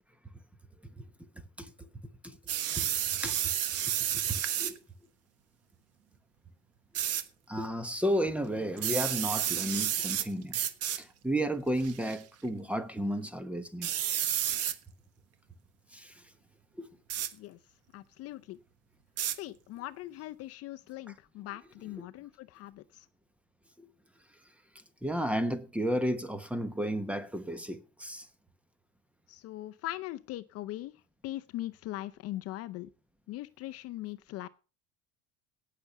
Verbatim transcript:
Uh, so, in a way, we are not learning something new. We are going back to what humans always knew. Yes, absolutely. See, modern health issues link back to the modern food habits. Yeah, and the cure is often going back to basics. So, final takeaway taste makes life enjoyable, nutrition makes life